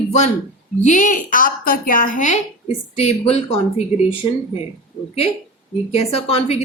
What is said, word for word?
One, ये आपका क्या है, स्टेबल कॉन्फ़िगरेशन है। ओके, ये कैसा कॉन्फ़िगरेशन